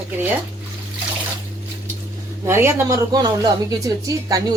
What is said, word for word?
வைக்கிறிய நிறைய அந்த மாதிரி இருக்கும். நான் உள்ள அமுக்கி வச்சு வச்சு தண்ணி